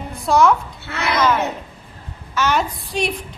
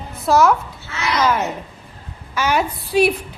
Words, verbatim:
soft, hard. As swift,